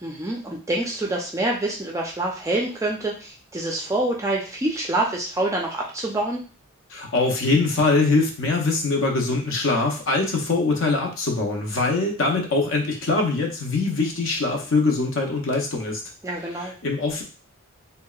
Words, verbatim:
Mhm. Und denkst du, dass mehr Wissen über Schlaf helfen könnte, dieses Vorurteil, viel Schlaf ist faul, dann auch abzubauen? Auf jeden Fall hilft mehr Wissen über gesunden Schlaf, alte Vorurteile abzubauen, weil damit auch endlich klar wird, wie wichtig Schlaf für Gesundheit und Leistung ist. Ja, genau. Im, Off